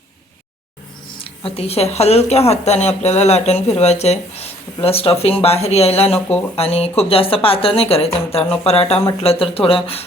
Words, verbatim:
अतिशय हलक्या हाताने आपल्याला लाटण फिरवायचे आहे. आपलं स्टफिंग बाहेर यायला नको आणि खूप जास्त पातळ नाही करायचं मित्रांनो. पराठा म्हटलं तर थोडं